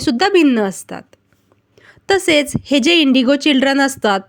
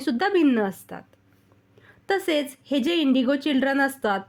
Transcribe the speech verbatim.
सुद्धा भिन्न असतात. तसेच हे जे इंडिगो चिल्ड्रन असतात